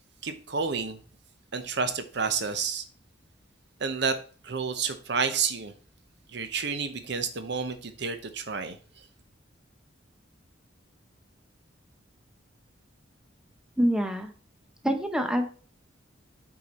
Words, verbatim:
Keep going and trust the process and let growth surprise you. Your journey begins the moment you dare to try. Yeah. And you know, I've